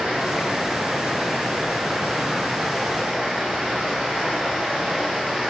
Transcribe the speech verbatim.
(no speech)